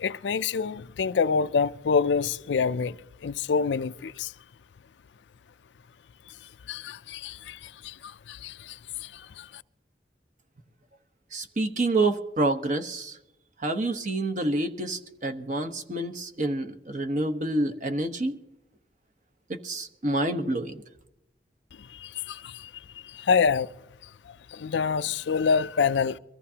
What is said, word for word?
It makes you think about the progress we have made in so many fields. Speaking of progress, have you seen the latest advancements in renewable energy? It's mind blowing. I have the solar panel